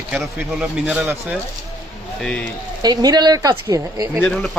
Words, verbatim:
ক্যারোফিট হলো মিনারেল আছে। এই এই মিনারেলের কাজ কি? মিনারেল হলো